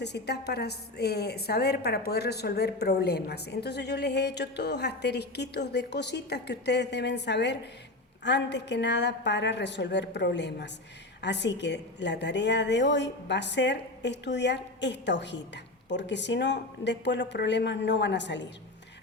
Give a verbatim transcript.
necesitas para eh, saber para poder resolver problemas. Entonces yo les he hecho todos asterisquitos de cositas que ustedes deben saber antes que nada para resolver problemas. Así que la tarea de hoy va a ser estudiar esta hojita, porque si no, después los problemas no van a salir.